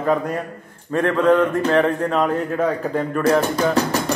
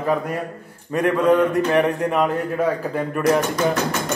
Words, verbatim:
करते हैं। मेरे ब्रदर की मैरिज के नाल ये जिहड़ा एक दिन जुड़िया सीगा